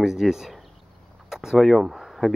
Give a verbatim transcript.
Здесь в своем